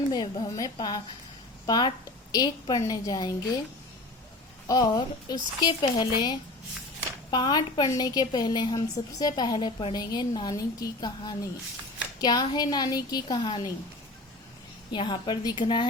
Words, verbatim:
वैभव में पा, पार्ट एक पढ़ने जाएंगे और उसके पहले पाठ पढ़ने के पहले हम सबसे पहले पढ़ेंगे नानी की कहानी। क्या है नानी की कहानी? यहाँ पर दिख रहा है